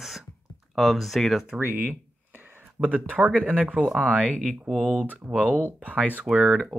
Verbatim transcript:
of zeta three, but the target integral I equaled, well, pi squared